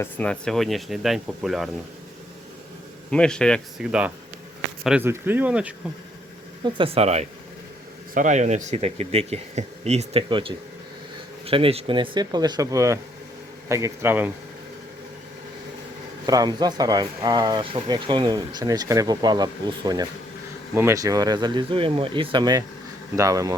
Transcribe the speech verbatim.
на сьогоднішній день популярно. Миші, як завжди, гризуть клійоночку. Ну це сарай. Сарай вони всі такі дикі, їсти хочуть. Пшеничку не сипали, щоб так як травим, травим за сараєм, а щоб якщо ну, пшеничка не попала у соняк, бо ми ж його резалізуємо і саме давимо.